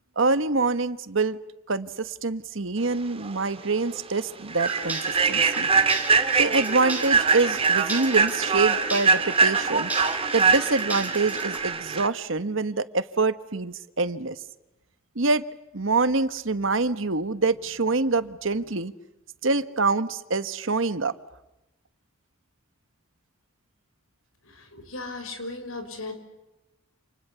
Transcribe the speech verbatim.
Early mornings build consistency, and migraines test that Sehr geehrte consistency. The Fahrgäste, die advantage Verbindung ist ist Ihrer resilience shaped Flugzeugtour by wird über den repetition. The Bodenaufenthalt. disadvantage is exhaustion when the effort feels endless. Yet, mornings remind you that showing up gently still counts as showing up. Yeah, showing up, Jen.